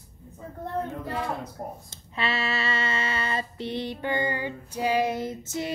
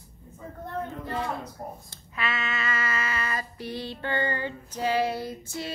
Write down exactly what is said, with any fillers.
Happy birthday to